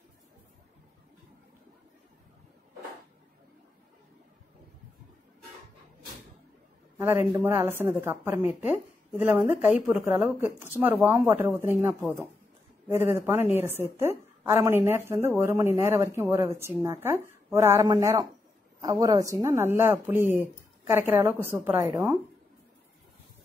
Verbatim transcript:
நல்லா ரெண்டு முறை அலசினதுக்கு அப்புறமேட்டு இதில் வந்து கை பொறுக்கிற அளவுக்கு சும்மா ஒரு வார்ம் வாட்டர் ஊற்றுனீங்கன்னா போதும். வெது வெதுப்பான நீரை சேர்த்து அரை மணி நேரத்துலேருந்து ஒரு மணி நேரம் வரைக்கும் ஊற வச்சிங்கனாக்கா ஒரு அரை மணி நேரம் ஊற வச்சிங்கன்னா நல்லா புளி கரைக்கிற அளவுக்கு சூப்பராகிடும்.